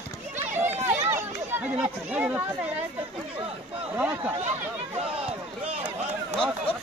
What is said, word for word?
Hadi nasıl? Hadi nasıl? Rahat. Rahat.